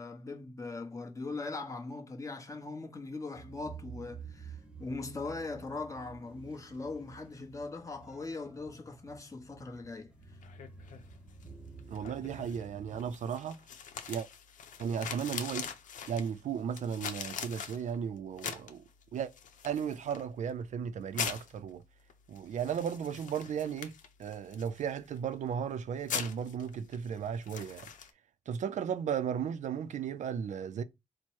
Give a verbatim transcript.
بيب جوارديولا يلعب على النقطة دي، عشان هو ممكن يجيله إحباط و... ومستواه يتراجع. مرموش لو محدش اداله دفعة قوية واداله ثقة في نفسه الفترة اللي جاية. والله دي حقيقة يعني. أنا بصراحة يعني أتمنى إن هو يعني يفوق مثلا كده شوية يعني و... و... يعني ويتحرك ويعمل فهمني تمارين أكتر و... يعني انا برضو بشوف برضو يعني ايه آه لو فيها حته برضو مهاره شويه كانت برضو ممكن تفرق معاه شويه يعني. تفتكر طب مرموش ده ممكن يبقى زي